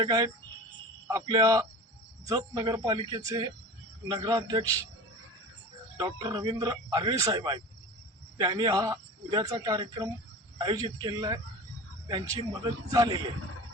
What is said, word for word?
आहेत आपल्या जत नगरपालिकेचे नगराध्यक्ष डॉक्टर रवींद्र आगळे साहेब आहेत. त्यांनी हा उद्याचा कार्यक्रम आयोजित केलेला आहे. त्यांची मदत झालेली आहे.